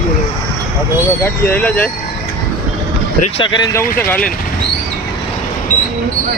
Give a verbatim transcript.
હવે ગાડી હેલા જાય રિક્ષા કરીને જવું છે હાલીને